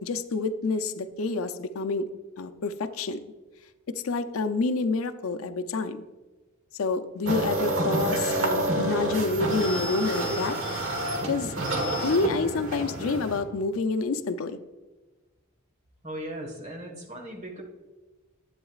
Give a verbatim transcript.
just to witness the chaos becoming uh, perfection. It's like a mini miracle every time. So, do you ever pause, uh, imagine living in a room like that? Because me, I sometimes dream about moving in instantly. Oh yes, and it's funny because